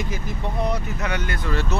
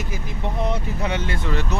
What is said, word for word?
खेती बहुत ही धड़ल्ले से हो रहे।